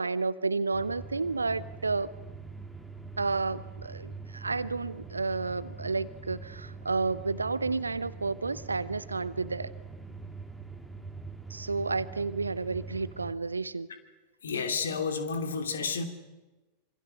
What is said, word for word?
kind of very normal thing, but uh, uh, I don't uh, like uh, uh, without any kind of purpose, sadness can't be there. So I think we had a very great conversation. Yes, that was a wonderful session.